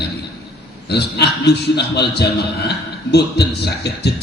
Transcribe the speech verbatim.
Terus ahlu sunnah wal jamaah boten saged